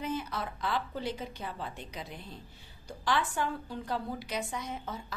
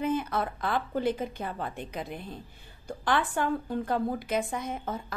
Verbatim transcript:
रहे हैं और आपको लेकर क्या बातें कर रहे हैं। तो आज शाम उनका मूड कैसा है और